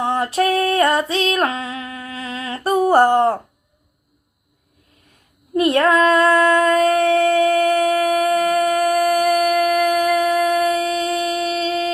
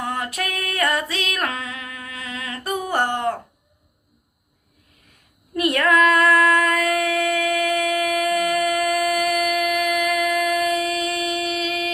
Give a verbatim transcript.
à che à gì lăng tu à nì ai